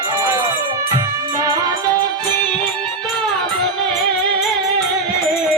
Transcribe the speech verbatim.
(no speech)